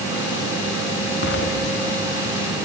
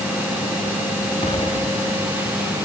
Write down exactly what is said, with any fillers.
(no speech)